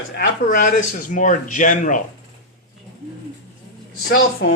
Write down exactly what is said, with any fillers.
Apparatus is more general. Cell phone